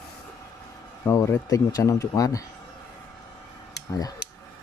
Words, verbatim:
Rồi rating một trăm năm mươi oát này. À, dạ.